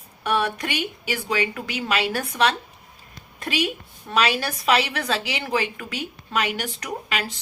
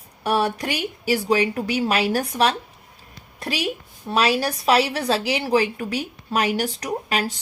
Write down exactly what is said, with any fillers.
uh, three is going to be minus one. three minus five is again going to be minus two, and